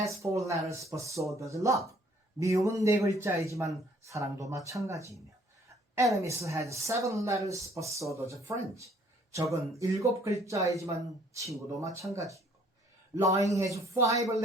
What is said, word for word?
has four letters, but so does love. 미움은 네 글자이지만 사랑도 마찬가지이며. Enemies has seven letters, but so does friends. 적은 일곱 글자이지만 친구도 마찬가지이고. Lying has five